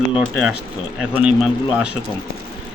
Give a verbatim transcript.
লটে আসতো, এখন এই মালগুলো আসে কম।